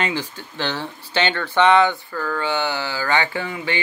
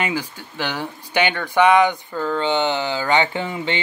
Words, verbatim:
The, st the standard size for uh, raccoon, beaver.